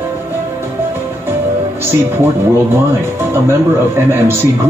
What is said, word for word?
Seaport Worldwide, a member of M M C Group.